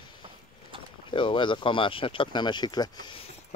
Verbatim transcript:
Jó, ez a kamás, csak nem esik le.